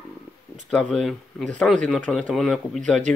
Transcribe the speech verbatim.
sprawy ze Stanów Zjednoczonych, to można kupić za